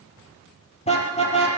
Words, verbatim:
(no speech)